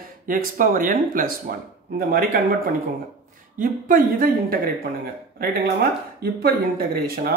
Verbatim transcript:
x power n plus one இந்த மாதிரி convert பண்ணிக்கோங்க இப்போ இதை இன்டகிரேட் பண்ணுங்க ரைட்டுங்களாமா இப்போ இன்டகிரேஷன்